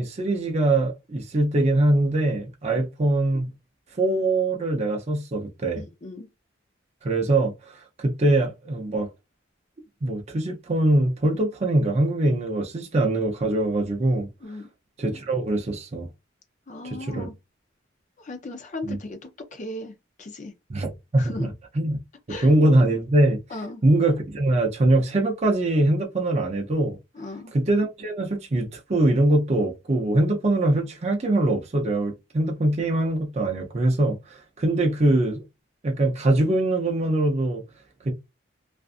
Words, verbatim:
쓰리지가 있을 때긴 한데 아이폰 사를 내가 썼어 그때. 응, 응. 그래서 그때 막 뭐 투지폰 폴더폰인가 한국에 있는 거 쓰지도 않는 거 가져와가지고 응. 제출하고 그랬었어. 제출을. 아, 하여튼 사람들 음. 되게 똑똑해. 그지? 좋은 건 아닌데 어, 뭔가 그때나 저녁 새벽까지 핸드폰을 안 해도 어, 그때 당시에는 솔직히 유튜브 이런 것도 없고 뭐 핸드폰으로 솔직히 할 게 별로 없어. 내가 핸드폰 게임 하는 것도 아니었고 그래서 근데 그 약간 가지고 있는 것만으로도 그